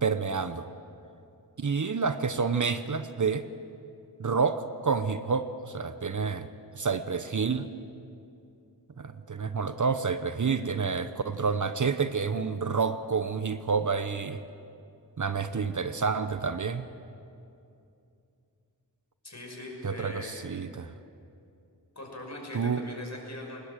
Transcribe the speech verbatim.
permeando. Y las que son mezclas de rock con hip hop. O sea, tienes Cypress Hill, tienes Molotov, Cypress Hill, tienes Control Machete, que es un rock con un hip hop ahí, una mezcla interesante también. Sí, sí. ¿Qué otra eh, cosita? Control Machete Tú, también es de aquí, ¿no?